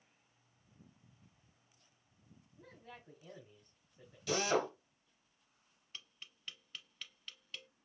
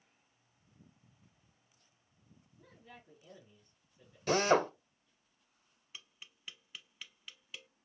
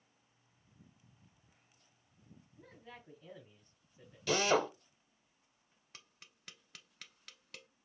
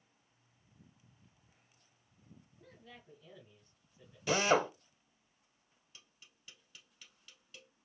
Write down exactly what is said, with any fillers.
Not exactly enemies, said Betty.